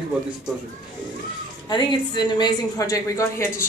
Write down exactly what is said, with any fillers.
about this project? I think it's an amazing project. We got here to